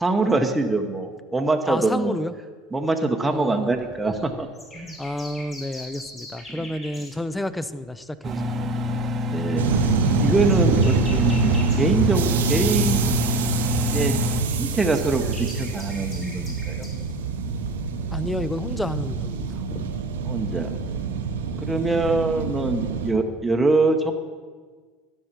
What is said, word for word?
상으로 하시죠 뭐. 못 맞춰도. 아, 상으로요? 못 맞춰도 감옥 안 가니까. 아, 네, 알겠습니다. 그러면은 저는 생각했습니다. 시작해주세요. 네, 이거는 개인적 개인의 신체가 서로 부딪혀서 하는 운동일까요? 아니요, 이건 혼자 하는 운동입니다. 혼자. 그러면은 여, 여러 족